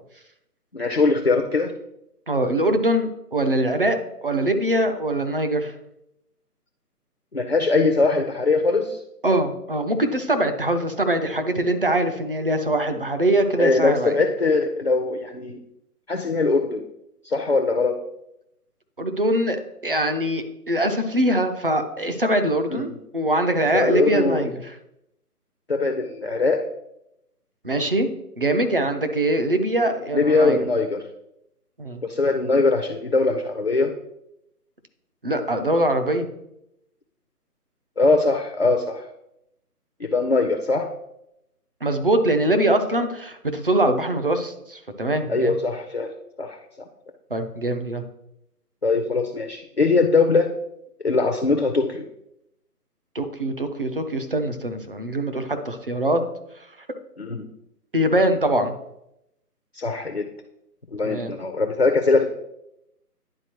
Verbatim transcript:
ماشي، قول لي اختيارات كده. اه الأردن ولا العراق ولا ليبيا ولا النيجر؟ ملهاش اي سواحل بحريه خالص. اه اه ممكن تستبعد، تحاول تستبعد الحاجات اللي انت عارف ان هي ليها سواحل بحريه كده، آه، لو يسهل عليك. استبعدت، لو يعني حاسس ان هي الاردن، صح ولا غلط؟ الأردن يعني للأسف ليها، فاستبعد الأردن، امم وعندك العراق استبعد ليبيا الاردن النيجر. واستبعد العراق. ماشي جامد، يعني عندك ايه، ليبيا يا ليبيا النيجر. والنيجر. مم. واستبعد النيجر عشان دي دوله مش عربيه. لا دولة عربية. اه صح، اه صح، يبقى النيجر صح. مظبوط، لأن ليبيا أصلا بتطل على البحر المتوسط، فتمام ايوه جامد. صح فعلا، صح صح. طيب جامد يلا. طيب خلاص ماشي، ايه هي الدوله اللي عاصمتها طوكيو؟ طوكيو طوكيو طوكيو، استنى استنى استنى من غير ما تقول حتى اختيارات. امم اليابان طبعا. صح جدا، الله تمام. ينور. بسألك اسئله